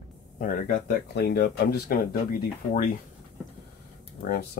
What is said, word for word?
Alright, I got that cleaned up. I'm just going to W D forty around some